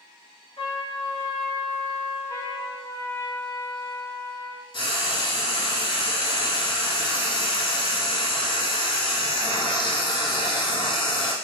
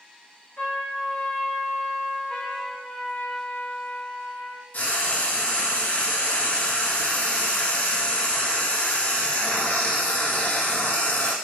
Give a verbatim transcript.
(no speech)